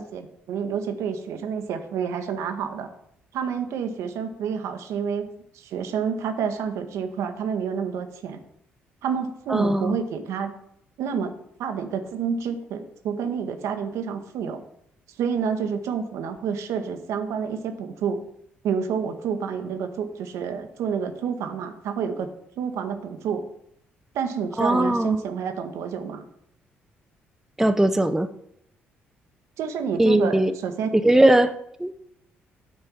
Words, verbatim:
尤其对学生的一些福利还是蛮好的。他们对学生福利好，是因为学生他在上学这一块他们没有那么多钱，他们父母不会给他那么大的一个资金支持，除非那个家庭非常富有。所以呢，就是政府呢会设置相关的一些补助，比如说我住房有那个住就是住那个租房嘛，它会有个租房的补助。但是你知道你要申请回来等多久吗？要多久呢？就是你这个首先一个月。